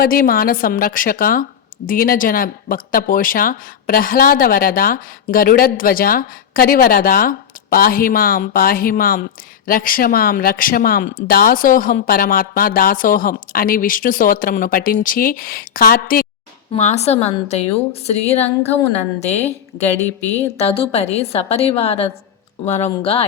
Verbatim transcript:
ద్రౌపದಿ మాన సంరక్షక, దీనజన భక్తపోష, ప్రహ్లాద వరద, గరుడధ్వజ, కరివరద, పాహిమాం పాహిమాం, రక్షమాం రక్షమాం, దాసోహం పరమాత్మ దాసోహం అని విష్ణు స్తోత్రమును పఠించి కార్తీక మాసమంతయు శ్రీరంగమునందే గడిపి తదుపరి సపరివార వరంగా